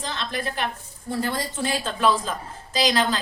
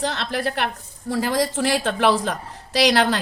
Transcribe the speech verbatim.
आपल्या ज्या का मुंढ्यामध्ये चुन्या येतात ब्लाऊजला त्या येणार नाही.